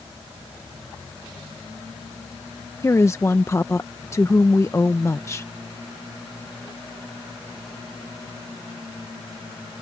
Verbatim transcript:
Here is one Papa, to whom we owe much.